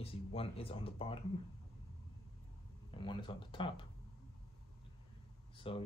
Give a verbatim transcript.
You see one is on the bottom and one is on the top. So